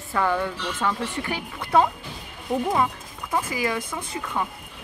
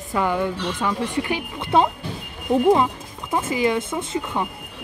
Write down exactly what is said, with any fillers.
Ça, bon, c'est un peu sucré, pourtant, au goût, hein, pourtant c'est sans sucre.